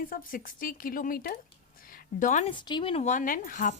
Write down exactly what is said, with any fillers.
of sixty kilometer downstream in one and half